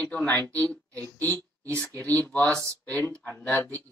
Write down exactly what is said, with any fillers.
to nineteen eighty, his career was spent under the